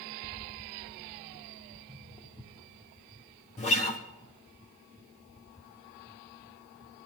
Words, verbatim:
(no speech)